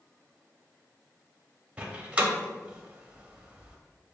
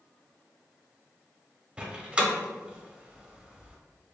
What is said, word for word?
(no speech)